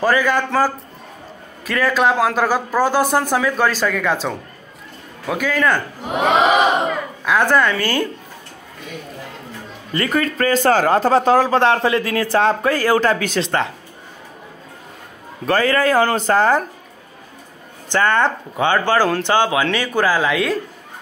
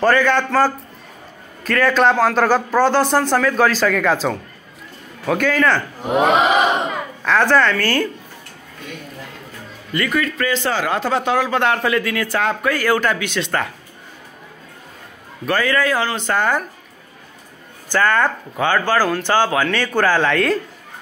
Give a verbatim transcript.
प्रयोगात्मक क्रियाकलाप अन्तर्गत प्रदर्शन समेत गरिसकेका छौं, हो कि हैन? आज हामी लिक्विड प्रेसर अथवा तरल पदार्थले दिने चापकै एउटा विशेषता, गहिराई अनुसार चाप घटबढ हुन्छ भन्ने कुरालाई